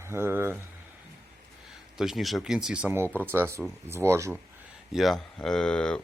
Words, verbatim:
точніше в кінці самого процесу звожу, я